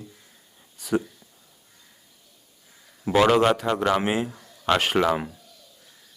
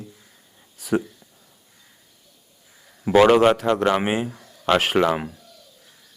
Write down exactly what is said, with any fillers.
বড়গাথা গ্রামে আসলাম।